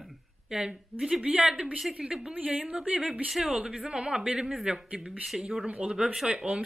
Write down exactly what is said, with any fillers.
Yani biri bir yerde bir şekilde bunu yayınladı ve bir şey oldu bizim ama haberimiz yok gibi bir şey, yorum oldu. Böyle bir şey olmuş